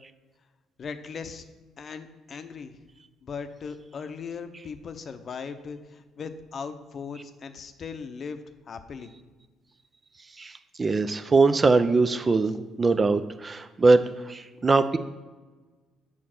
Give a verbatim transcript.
restless and angry. But uh, earlier people survived without phones and still lived happily. Yes, phones are useful, no doubt, but now